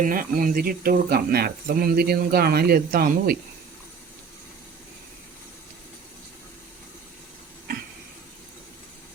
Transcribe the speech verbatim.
പിന്നെ മുന്തിരി ഇട്ട് കൊടുക്കാം. നേരത്തെ മുന്തിരി ഒന്നും കാണാനില്ല, അത് താന്നു പോയി.